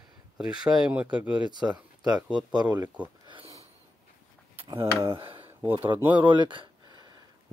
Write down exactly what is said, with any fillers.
решаемый, как говорится. Так, вот по ролику. Вот родной ролик.